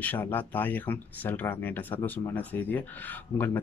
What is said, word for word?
இன்ஷா அல்லாஹ் தாயகம் செல்கிறாங்க என்ற சந்தோஷமான செய்தியை உங்கள்